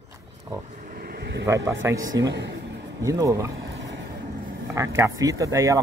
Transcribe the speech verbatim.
Ó, ele vai passar em cima de novo, ó. Tá? Que a fita, daí ela